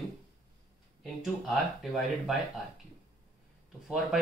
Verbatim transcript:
into r divided by r cube. तो four pi